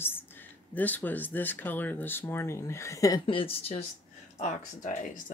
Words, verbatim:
This was this color this morning, and it's just oxidized.